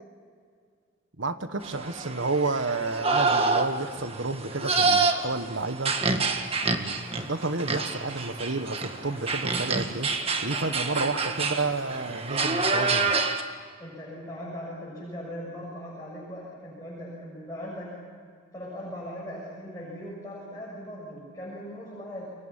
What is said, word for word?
ما اعتقدش، احس ان هو عادي ان هو يحصل دروب كده في مستوى اللعيبه، ده طبيعي بيحصل عادي لما فريق يبقى في الطب كده وطلع ايه ليه فجاه مره واحده كده نزل مستواه. انت انت عدى على انت بتشجع الريال برضه، عدى عليك وقت كان عندك كان بيبقى عندك ثلاث اربع لعيبه اساسيين ناجحين وبتعرف تأدي برضه، كان من الموسم عادي.